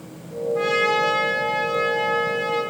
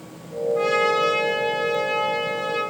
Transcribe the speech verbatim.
(no speech)